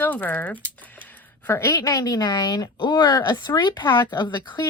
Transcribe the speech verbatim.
silver for eight ninety-nine, or a three pack of the clear